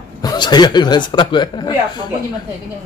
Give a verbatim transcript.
자기가 그래서 사라고 해? 우리 아버님한테 그냥